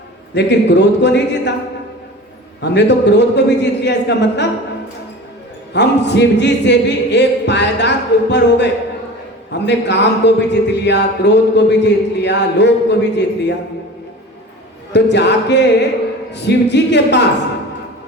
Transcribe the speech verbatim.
लेकिन क्रोध को नहीं जीता। हमने तो क्रोध को भी जीत लिया। इसका मतलब हम शिव जी से भी एक पायदान ऊपर हो गए। हमने काम को भी जीत लिया, क्रोध को भी जीत लिया, लोभ को भी जीत लिया। तो जाके शिव जी के पास